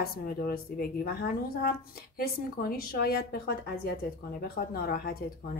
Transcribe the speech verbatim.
تصمیم درستی بگیری و هنوز هم حس میکنی شاید بخواد اذیتت کنه، بخواد ناراحتت کنه،